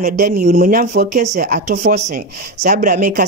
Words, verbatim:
ne dani unmunyamfo kese atofo sen sabra meka